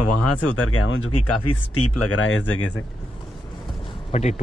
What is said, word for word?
वहां से उतर के आया हूँ, जो कि काफी स्टीप लग रहा है इस जगह से, बट इट